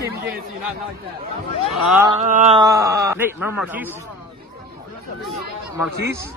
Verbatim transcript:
Tim Gacy, not like that. Ah, uh, Nate, remember Marquise? Marquise?